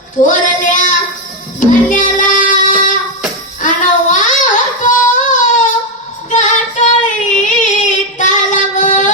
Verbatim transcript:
थोरल्या धान्याला